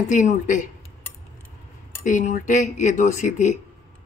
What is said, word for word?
तीन उल्टे, तीन उल्टे, ये दो सीधे,